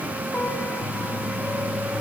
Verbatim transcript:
(no speech)